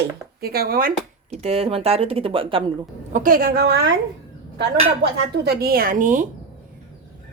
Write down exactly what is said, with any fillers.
Okey kawan-kawan, kita sementara tu kita buat gam dulu. Okey kawan-kawan, Kak Nur dah buat satu tadi. Ha, ni